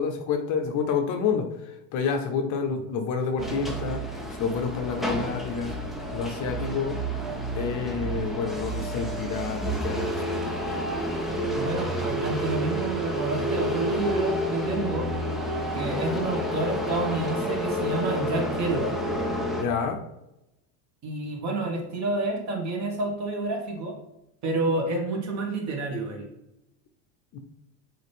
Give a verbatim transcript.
se junta, se junta con todo el mundo, pero ya se juntan los, los buenos deportistas, los buenos para la problemática, los asiáticos, eh, bueno, los centrales. Ya. Y bueno, el estilo de él también es autobiográfico, pero es mucho más literario él.